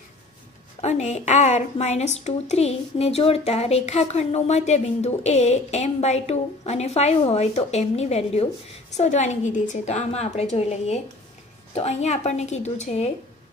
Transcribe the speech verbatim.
અને R minus two three ને જોડતા રેખાખંડનું મધ્યબિંદુ એ એમ બાય ટુ અને ફાઇવ હોય તો એમની વેલ્યુ શોધવાની કીધી છે. તો આમાં આપણે જોઈ લઈએ. તો અહીંયા આપણને કીધું છે